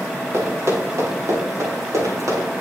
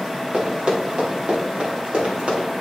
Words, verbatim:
(no speech)